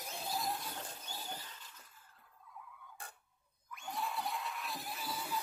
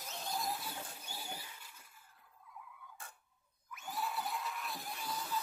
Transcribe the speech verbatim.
(no speech)